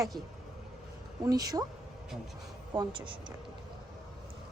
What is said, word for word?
একই উনিশশো পঞ্চাশ টাকা।